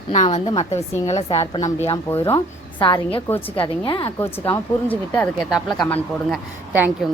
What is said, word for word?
நான் வந்து மற்ற விஷயங்களை ஷேர் பண்ண முடியாமல் போயிடும். சாரிங்க, கோச்சிக்காதீங்க. கோச்சிக்காமல் புரிஞ்சுக்கிட்டு அதுக்கு ஏற்றாப்புல கமெண்ட் போடுங்க. தேங்க்யூ.